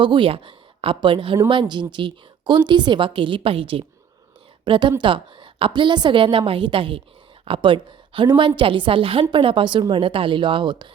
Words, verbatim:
बघूया आपण हनुमानजींची कोणती सेवा केली पाहिजे। प्रथमतः आपल्याला सगळ्यांना माहीत आहे, आपण हनुमान चालीसा लहानपणापासून म्हणत आलेलो आहोत।